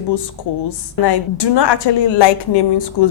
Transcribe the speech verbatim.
schools, and I do not actually like naming schools